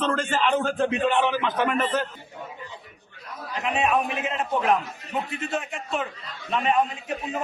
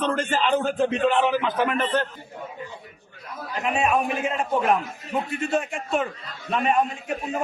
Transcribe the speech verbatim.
উঠেছে আরো উঠেছে ভিতরে আরো অনেক মাস্টারমাইন্ড আছে। এখানে আওয়ামী লীগের একটা প্রোগ্রাম মুক্তিযুদ্ধ একাত্তর নামে আওয়ামী লীগকে পূর্ণ